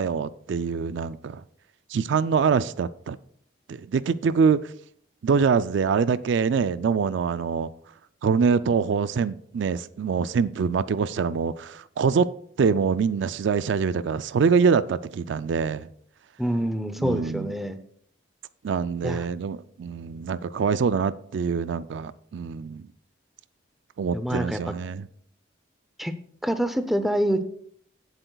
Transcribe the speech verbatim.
よっていうなんか、批判の嵐だったって。で、結局、ドジャースであれだけね、野茂のあの、トルネード投法旋、ね、もう旋風巻き起こしたらもう、こぞってもうみんな取材し始めたから、それが嫌だったって聞いたんで、うん、そうですよね。なんで、いや、でもうん、なんかかわいそうだなっていう、なんか、うん、思でもまってあるんですなんかやっぱよね。結果出せてない